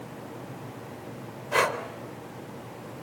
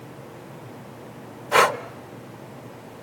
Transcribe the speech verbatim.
(no speech)